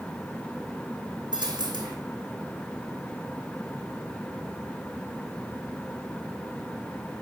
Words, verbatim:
(no speech)